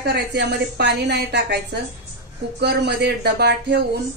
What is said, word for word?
करायचं, यामध्ये पाणी नाही टाकायचं. कुकर मध्ये डबा ठेवून